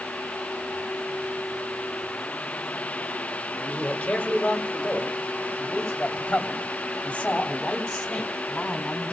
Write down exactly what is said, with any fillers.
When he had carefully locked the door, he reached up the cupboard and saw a white snake lying on the